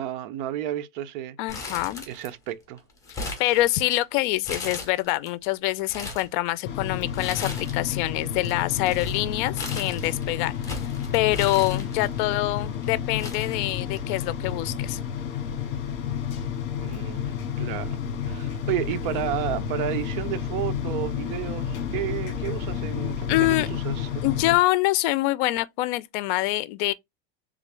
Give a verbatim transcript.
No, no había visto ese, Ajá. ese aspecto. Pero sí lo que dices es verdad, muchas veces se encuentra más económico en las aplicaciones de las aerolíneas que en despegar, pero ya todo depende de, de qué es lo que busques. Mm, claro. Oye, y para, para edición de fotos, videos, ¿qué, qué usas en, qué aplicaciones Mm, usas? yo no soy muy buena con el tema de, de